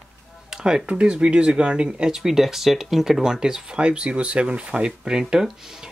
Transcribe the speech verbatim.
Hi, today's video is regarding H P DeskJet Ink Advantage five zero seven five printer.